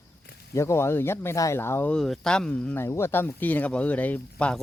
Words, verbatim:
เดี๋ยวก็ว่าเออยัดไม่ได้แล้วเออตั้มไหนว่าตั้มบางทีนะครับว่าเออได้ปลา